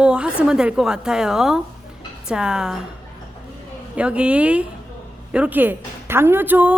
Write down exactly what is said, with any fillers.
하시면 될 것 같아요. 자, 여기 이렇게 당뇨초